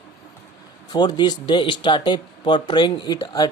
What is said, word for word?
For this, they started portraying it at